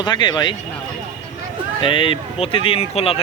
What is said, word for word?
থাকে ভাই? এই প্রতিদিন খোলা থাকে?